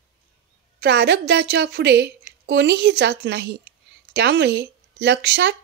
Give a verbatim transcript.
प्रारब्धाच्या पुढे कोणीही जात नाही. त्यामुळे लक्षात